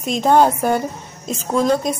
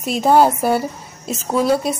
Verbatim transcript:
सीधा असर स्कूलों के